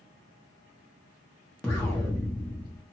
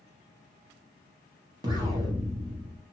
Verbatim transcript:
(no speech)